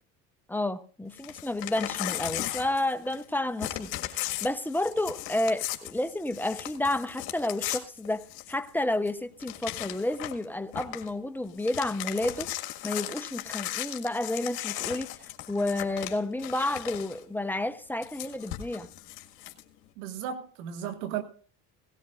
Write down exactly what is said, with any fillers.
آه، وفي ناس ما بتبانش من الأول، فده فعلًا نصيب. بس برضه آآ لازم يبقى في دعم حتى لو الشخص ده حتى لو يا ستي انفصلوا، لازم يبقى الأب موجود وبيدعم ولاده، ما يبقوش متخانقين بقى زي ما أنتِ بتقولي وضاربين بعض و والعيال في ساعتها هي اللي بتضيع. بالظبط بالظبط وكم